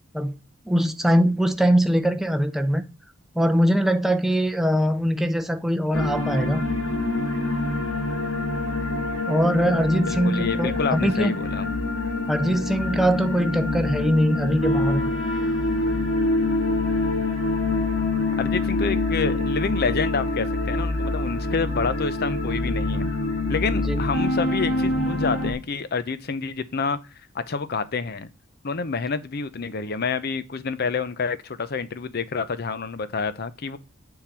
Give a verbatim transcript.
अब उस टाइम उस टाइम से लेकर के अभी तक में। और मुझे नहीं लगता कि अ, उनके जैसा कोई और आ पाएगा। और अरिजीत सिंह की बोलिए, तो बिल्कुल अभी आपने के सही बोला। अरिजीत सिंह का तो कोई टक्कर है ही नहीं अभी के माहौल में। अरिजीत सिंह तो एक लिविंग लेजेंड आप कह सकते हैं ना उनको, मतलब उनसे बड़ा तो इस टाइम कोई भी नहीं है। लेकिन जी। हम सभी एक चीज भूल जाते हैं कि अरिजीत सिंह जी जितना अच्छा वो गाते हैं, उन्होंने मेहनत भी उतनी करी है। मैं अभी कुछ दिन पहले उनका एक छोटा सा इंटरव्यू देख रहा था, जहां उन्होंने बताया था कि वो